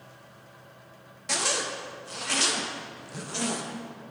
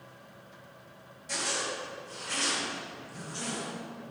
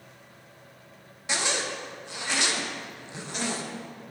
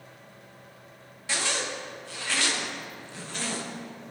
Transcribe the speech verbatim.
(no speech)